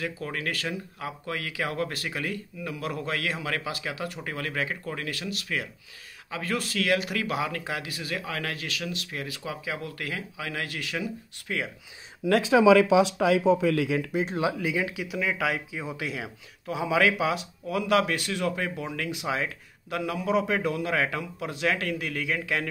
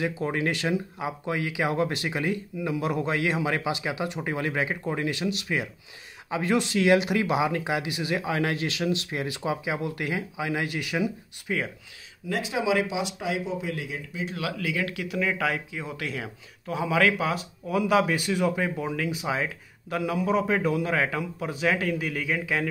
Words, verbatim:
ये कोऑर्डिनेशन आपका ये क्या होगा, बेसिकली नंबर होगा। ये हमारे पास क्या था, छोटी वाली ब्रैकेट कोऑर्डिनेशन स्फीयर। अब जो सी एल थ्री बाहर निकला है, this is a ionization sphere, इसको आप क्या बोलते हैं, आयनाइजेशन स्फीयर। नेक्स्ट हमारे पास type of A ligand. Beat ligand कितने टाइप के होते हैं, तो हमारे pass on the basis of A bonding site the number of A donor atom present in the ligand can